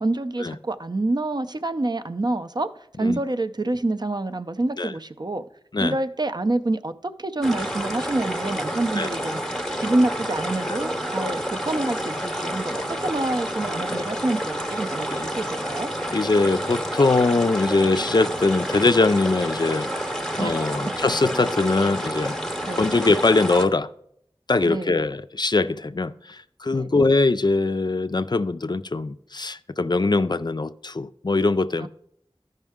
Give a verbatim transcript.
건조기에 네. 자꾸 안 넣어 시간 내에 안 넣어서 음. 잔소리를 들으시는 상황을 한번 생각해 네. 보시고 네. 이럴 때 아내분이 어떻게 좀 말씀을 하시면은 네. 남편분들이 좀 기분 나쁘지 않으면서도 잘 공감을 할 수 있을지 한번 어떻게 말씀을 아내분에게 하시면 좋을지 좀 알려 주실 수 있을까요? 이제 보통 이제 시작되는 대대장님의 이제 네. 어 첫 스타트는 이제 네. "건조기에 빨리 넣어라." 딱 이렇게 네. 시작이 되면 네. 그거에 이제 남편분들은 좀 약간 명령받는 어투 뭐 이런 것 때문 아.